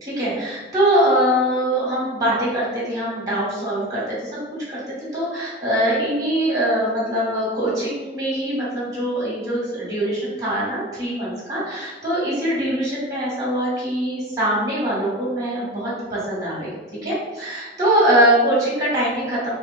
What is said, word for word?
ठीक है। तो अ, हम बातें करते थे, हम डाउट सॉल्व करते थे, सब कुछ करते थे। तो अ, इन्हीं अ, मतलब कोचिंग में ही मतलब जो ये जो ड्यूरेशन था ना थ्री मंथ्स का, तो इसी ड्यूरेशन में ऐसा हुआ कि सामने वालों को मैं बहुत पसंद आ गई, ठीक है। तो कोचिंग का टाइमिंग खत्म